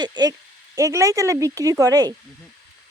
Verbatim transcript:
এগুলাই তাহলে বিক্রি করে?